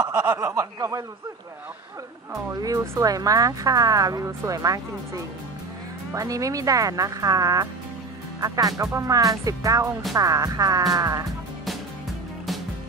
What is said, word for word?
แล้วมันก็ไม่รู้สึกแล้วโอ้วิวสวยมากค่ะวิวสวยมากจริงๆวันนี้ไม่มีแดดนะคะอากาศก็ประมาณสิบเก้าองศาค่ะ